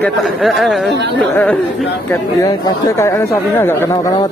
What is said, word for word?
Kata, eh, eh, eh, ya, pasti kayak sapinya nggak kenal-kenal.